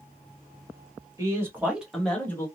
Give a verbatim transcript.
He is quite a manageable